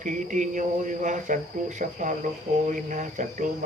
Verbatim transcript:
ทีติโยวิวาสันตุสัพพะโลโควินาศตุ